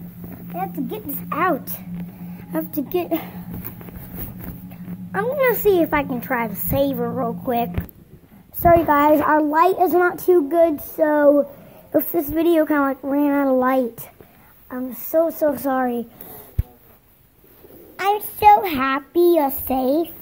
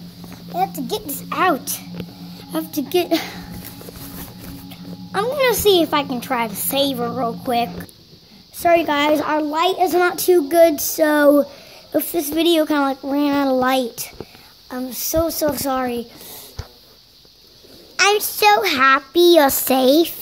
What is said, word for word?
I have to get this out. I have to get... I'm gonna see if I can try to save her real quick. Sorry guys, our light is not too good, so if this video kind of like ran out of light, I'm so, so sorry. I'm so happy you're safe.